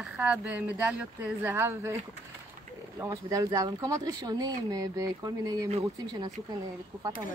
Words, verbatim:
זכה במדליות זהב, לא ממש מדליות זהב, במקומות ראשונים בכל מיני מרוצים שנעשו כאן בתקופת